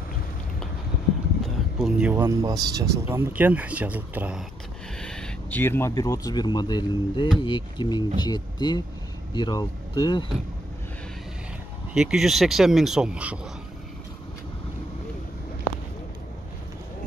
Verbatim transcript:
Так, бұл не ванбасы жазылған бекен, жазылып тұрады. жиырма бір отыз бір моделінде екі мың жеті бір алты екі жүз сексен мың сом ошол.